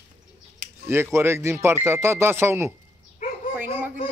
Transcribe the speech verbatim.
E corect din partea ta, da sau nu? Păi nu mă gândesc.